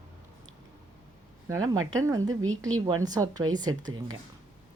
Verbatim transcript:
அதனால் மட்டன் வந்து weekly once R twice எடுத்துக்கோங்க.